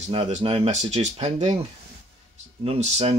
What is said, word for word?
Now there's no messages pending, none sent.